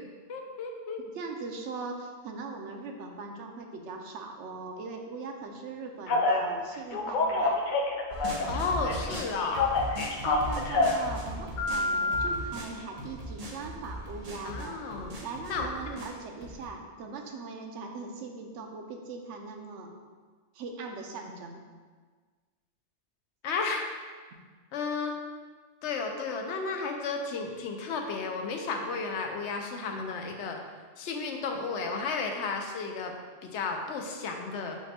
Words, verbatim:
这样子说，可能我们日本观众会比较少哦，因为乌鸦可是日本的幸运动物。哦，是啊。我们可能就可以海一集专访乌鸦了。来，那我们了解一下怎么成为人家的幸运动物，毕竟它那么黑暗的象征。啊，嗯，对哦对哦，那那还真挺挺特别，我没想过原来乌鸦是他们的一个幸运动物诶，我还以为它是一个比较不祥的